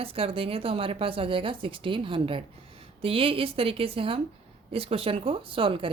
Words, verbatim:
कर देंगे तो हमारे पास आ जाएगा सिक्सटीन हंड्रेड। तो ये इस तरीके से हम इस क्वेश्चन को सॉल्व करेंगे।